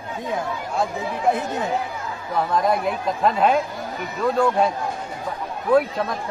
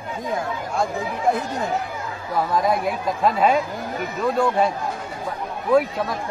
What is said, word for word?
जी आज देवी का ही दिन है। तो हमारा यही कथन है कि जो लोग हैं कोई चमत्कार